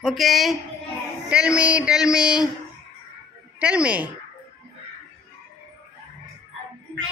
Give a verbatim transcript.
Okay? Tell me, tell me. Tell me.